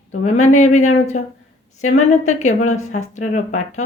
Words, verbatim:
ତୁମେମାନେ ଏବେ ଜାଣୁଛ। ସେମାନେ ତ କେବଳ ଶାସ୍ତ୍ରର ପାଠ